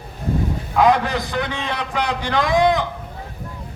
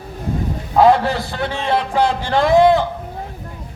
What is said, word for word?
आज सोनियाचा दिन